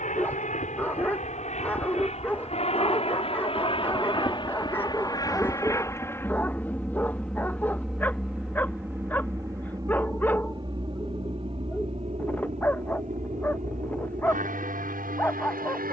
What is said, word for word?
(no speech)